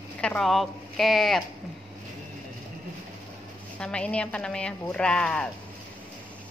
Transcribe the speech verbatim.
kroket. Sama ini apa namanya? Buras.